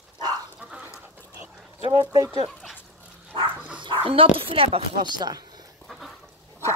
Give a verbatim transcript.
Een beetje een natte flapper was dat.